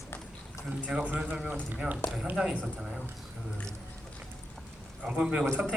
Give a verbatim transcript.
그 제가 부연 설명을 드리면 저희 현장에 있었잖아요. 그 안보현 배우가 첫